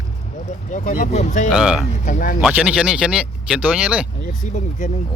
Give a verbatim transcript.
เดี๋ยวคอยมาเพิ่มใส่ข้างล่างอ๋อเช่นนี้เช่นนี้เช่นนี้เขียนตัวนี้เลยเอฟซีเบิ้งอีกเทียนึง